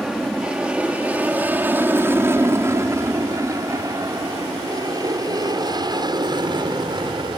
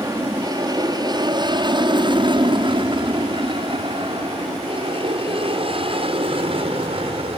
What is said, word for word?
(no speech)